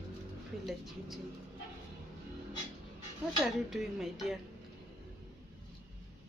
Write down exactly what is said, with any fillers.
feel like eating. What are you doing, my dear?